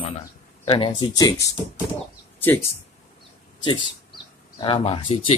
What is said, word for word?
mana? Kan ya si Chicks, Chicks, Chicks, nama si Chicks.